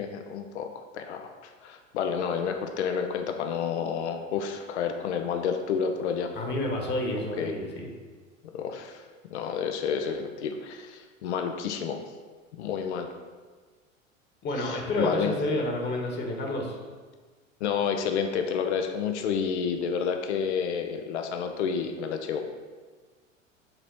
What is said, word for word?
Eh, un poco, pero vale, no, es mejor tenerlo en cuenta para no, uf, caer con el mal de altura por allá. A mí me pasó y es Ok, horrible, sí. uf, no, debe ser ese tío. Maluquísimo, muy mal. Bueno, espero que te hayan Vale. servido las recomendaciones, Carlos. No, excelente, te lo agradezco mucho y de verdad que las anoto y me las llevo.